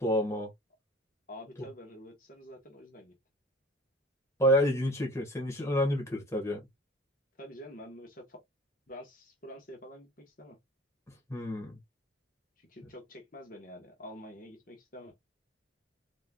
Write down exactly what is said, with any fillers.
bu ama. Abi Bu tabii Hırvatistan'ı zaten o yüzden gittim. bayağı ilgini çekiyor. Senin için önemli bir kriter ya. Tabii canım ben mesela fa- Frans, Fransa'ya falan gitmek istemem. Hmm. Çünkü çok çekmez beni yani. Almanya'ya gitmek istemem.